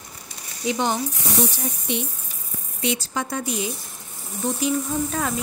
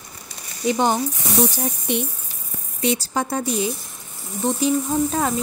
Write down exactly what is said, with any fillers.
এবং দু চারটি তেজপাতা দিয়ে দু তিন ঘন্টা আমি